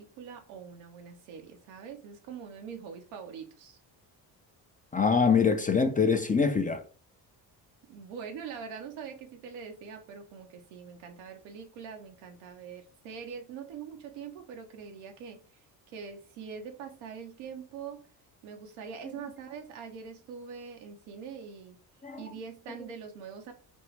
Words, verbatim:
película o una buena serie, ¿sabes? Ese es como uno de mis hobbies favoritos. Ah, mira, excelente, eres cinéfila. Bueno, la verdad no sabía que sí te le decía, pero como que sí, me encanta ver películas, me encanta ver series. No tengo mucho tiempo, pero creería que, que si es de pasar el tiempo, me gustaría. Es más, ¿sabes? Ayer estuve en cine y, y vi esta de los nuevos